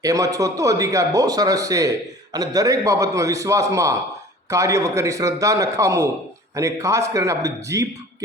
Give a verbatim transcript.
એમાં ચોથો અધિકાર બહુ સરસ છે અને દરેક બાબતમાં વિશ્વાસમાં કાર્ય કરી શ્રદ્ધા નખામું અને ખાસ કરીને આપણું જીભ